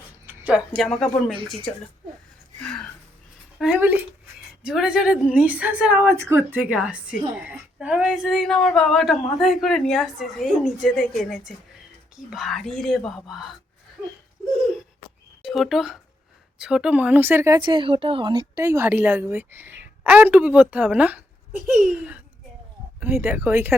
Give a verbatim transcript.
চল জামা কাপড় মেলছি চলো। আমি বলি জোরে জোরে নিঃশ্বাসের আওয়াজ কোত্থেকে আসছে, তারপরে এসে দেখি না আমার বাবাটা মাথায় করে নিয়ে আসছে, সেই নিচে থেকে এনেছে। কি ভারী রে বাবা, ছোট ছোট মানুষের কাছে ওটা অনেকটাই ভারী লাগবে। এখন টুপি পরতে হবে না। ওই দেখো ওইখানে